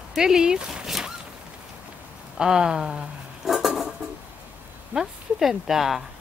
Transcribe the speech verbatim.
Release. Ah, was machst du denn da?